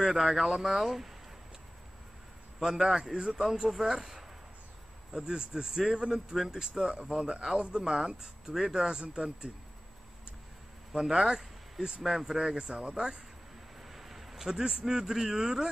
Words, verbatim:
Goedendag allemaal. Vandaag is het dan zover. Het is de zevenentwintigste van de elfde maand tweeduizend tien. Vandaag is mijn vrijgezellendag. Het is nu drie uur